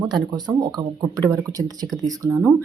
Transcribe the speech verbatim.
దానికోసం ఒక గుప్పిడి వరకు చింత చిక్కర తీసుకున్నాను.